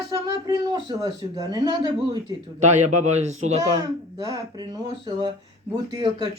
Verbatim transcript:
Я сама приносила сюди, не треба було йти туди. Так, я баба Сулака. Так, да, да, приносила, бутилка